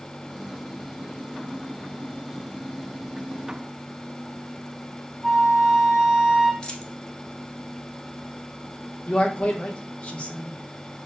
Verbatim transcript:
You are quite right, she said.